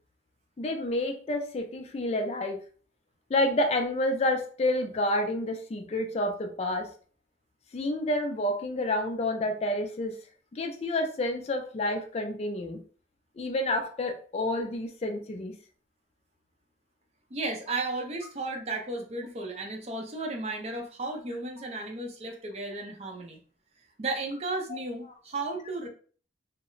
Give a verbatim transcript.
They make the city feel alive, like the animals are still guarding the secrets of the past. Seeing them walking around on the terraces gives you a sense of life continuing, even after all these centuries. Yes, I always thought that was beautiful, and it's also a reminder of how humans and animals live together in harmony. The Incas knew how to